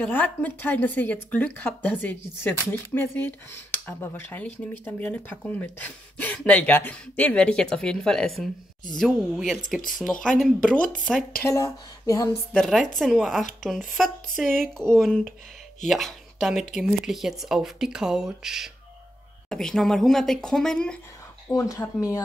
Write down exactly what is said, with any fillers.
gerade mitteilen, dass ihr jetzt Glück habt, dass ihr das jetzt nicht mehr seht. Aber wahrscheinlich nehme ich dann wieder eine Packung mit. Na egal, den werde ich jetzt auf jeden Fall essen. So, jetzt gibt es noch einen Brotzeitteller. Wir haben es dreizehn Uhr achtundvierzig und ja, damit gemütlich jetzt auf die Couch. Habe ich nochmal Hunger bekommen und habe mir